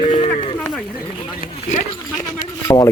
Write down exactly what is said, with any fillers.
আসসালামু আলাইকুম।